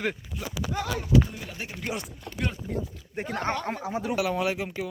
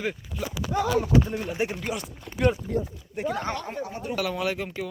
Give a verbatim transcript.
দেখেন viewers viewers viewers দেখেন আমাদের আসসালামু আলাইকুম কেউ